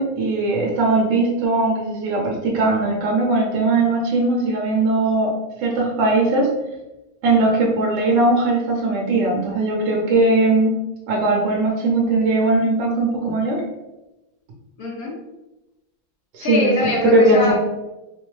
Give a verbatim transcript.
y está mal visto, aunque se siga practicando. En cambio, con el tema del machismo sigue habiendo ciertos países en los que por ley la mujer está sometida. Entonces yo creo que mm, acabar con el machismo tendría igual un impacto un poco mayor. Ujú. Sí, Sí, no, sí. yo ¿Tú creo qué que piensas? esa,